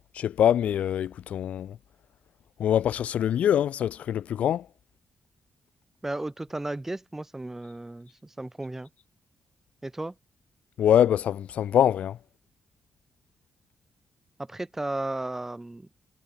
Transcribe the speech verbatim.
Je sais pas, mais euh, écoute, on, on va partir sur le mieux, hein, c'est le truc le plus grand. Bah, Autotana Guest, moi, ça me, ça, ça me convient. Et toi? Ouais, bah ça, ça me va en vrai, hein. Après, t'as.